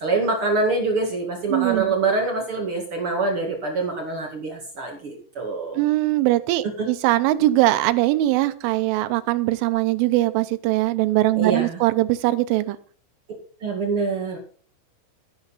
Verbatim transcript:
Selain makanannya juga sih, pasti makanan Mhm. lebaran kan pasti lebih istimewa daripada makanan hari biasa gitu. Mmm, berarti di sana juga ada ini ya, kayak makan bersamanya juga ya pas itu ya, dan bareng-bareng Iya. sekeluarga besar gitu ya, Kak? Iya bener.